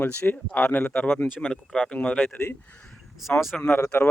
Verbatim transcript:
మొలిచి ఆరు నెలల తర్వాత నుంచి మనకు క్రాపింగ్ మొదలవుతుంది. సంవత్సరంన్నర తర్వాత